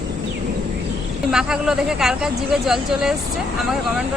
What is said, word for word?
মাখাগুলো দেখে কার কার জিভে জল চলে এসছে আমাকে কমেন্ট